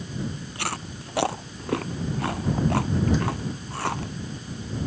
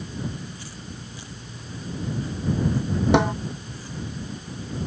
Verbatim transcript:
(no speech)